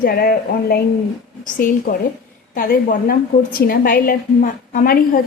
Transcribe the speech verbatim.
যারা online sale করে তাদের বদনাম করছি না, বাইরে আমারই হয়তো